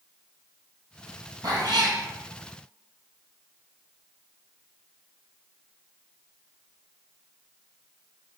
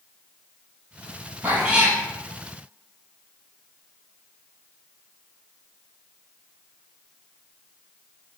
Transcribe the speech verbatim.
(no speech)